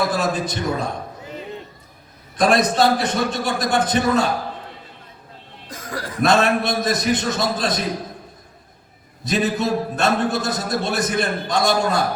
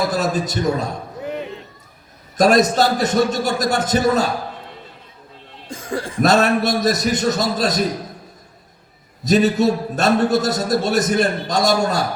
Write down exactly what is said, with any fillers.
তারা দিচ্ছিল না, তারা ইসলামকে সহ্য করতে পারছিল না। নারায়ণগঞ্জের শীর্ষ সন্ত্রাসী যিনি খুব দাম্ভিকতার সাথে বলেছিলেন পালাবো না,